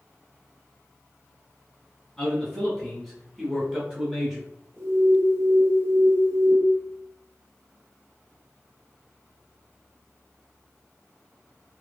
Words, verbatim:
Out in the Philippines, he worked up to a major.